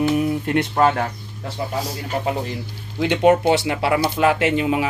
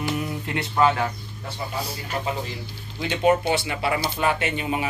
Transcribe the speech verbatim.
finished product, tapos papaluin, papaluin with the purpose na para ma-flatten yung mga